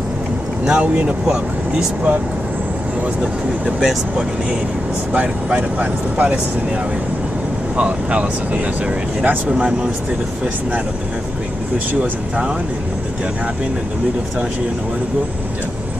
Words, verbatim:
Now we're in a park. This park was the the best park in Haiti. It's by the, by the palace. The palace is in the area. Oh, the palace is in yeah. this area. Yeah, that's where my mom stayed the first night of the earthquake because she was in town and the thing yeah. happened in the middle of town. She didn't know where to go. Yeah.